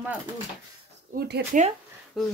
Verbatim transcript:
मा उठे थियो